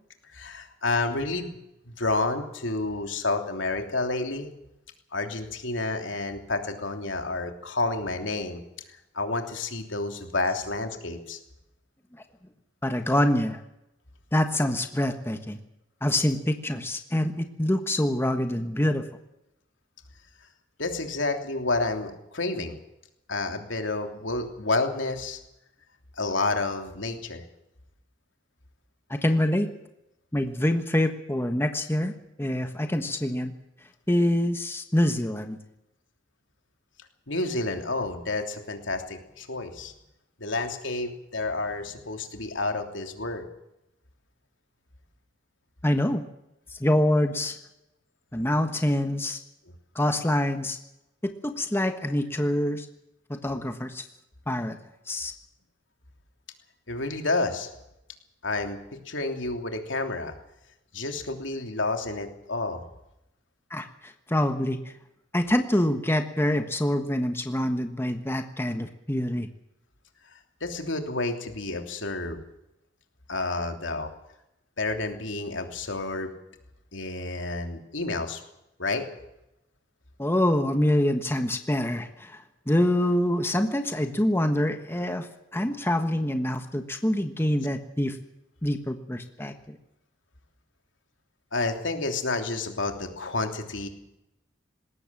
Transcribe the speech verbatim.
I'm really drawn to South America lately. Argentina and Patagonia are calling my name. I want to see those vast landscapes. Patagonia. That sounds breathtaking. I've seen pictures and it looks so rugged and beautiful. That's exactly what I'm craving. Uh, a bit of wil- wildness, a lot of nature. I can relate. My dream trip for next year, if I can swing it, is New Zealand. New Zealand, oh, that's a fantastic choice. The landscape there are supposed to be out of this world. I know. Fjords, the mountains, coastlines. It looks like a nature's photographer's paradise. It really does. I'm picturing you with a camera, just completely lost in it all. Ah, probably. I tend to get very absorbed when I'm surrounded by that kind of beauty. That's a good way to be observed, uh, though. Better than being absorbed in emails, right? Oh, a million times better. Though sometimes I do wonder if I'm traveling enough to truly gain that deep, deeper perspective. I think it's not just about the quantity,